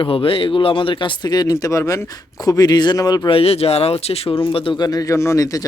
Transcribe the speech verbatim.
হবে, এগুলো আমাদের কাছ থেকে নিতে পারবেন খুবই রিজনেবল প্রাইসে, যারা হচ্ছে শোরুম বা দোকানের জন্য নিতে চান।